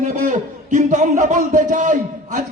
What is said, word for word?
নেব। কিন্তু আমরা বলতে চাই আজ